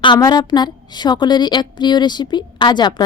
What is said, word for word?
আমার আপনার সকলেরই এক প্রিয় রেসিপি আজ আপনার